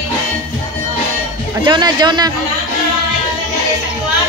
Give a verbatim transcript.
Ở Jonah, Jonah.